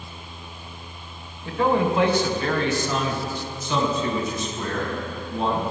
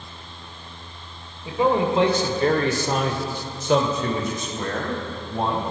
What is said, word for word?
They go in plates of various sizes, some two inches square, one